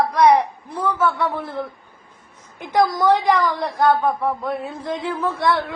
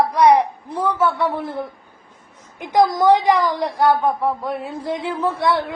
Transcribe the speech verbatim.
Mo papa bulol. Ito mo daw ang nakapapabulin. So, di mo ka